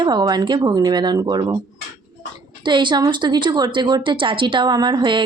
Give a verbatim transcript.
ভগবানকে ভোগ নিবেদন করব। তো এই সমস্ত কিছু করতে করতে চাচিটাও আমার হয়ে